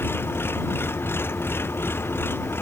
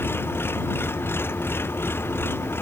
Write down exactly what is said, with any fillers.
(no speech)